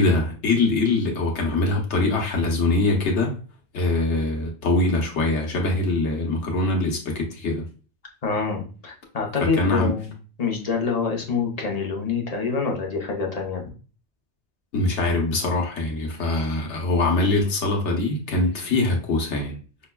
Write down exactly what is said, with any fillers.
إيه ده؟ إيه ال إيه ال هو كان عاملها بطريقة حلزونية كده، آآ طويلة شوية شبه ال المكرونة الإسباجيتي كده. آه، أعتقد فكان عم مش ده اللي هو اسمه كانيلوني تقريبًا والّا دي حاجة تانية؟ مش عارف بصراحة يعني، فهو عمل لي السلطة دي كانت فيها كوسة يعني،